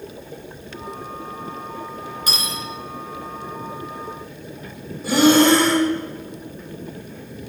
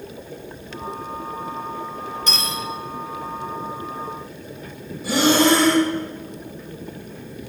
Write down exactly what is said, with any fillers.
(no speech)